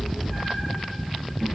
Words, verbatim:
(no speech)